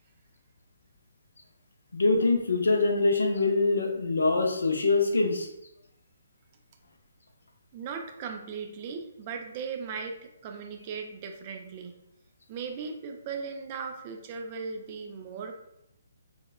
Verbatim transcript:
Do you think future generation will lose social skills? Not completely, but they might communicate differently. Maybe people in the future will be more